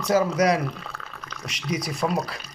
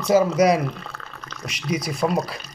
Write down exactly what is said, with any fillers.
سي رمضان واش ديتي فمك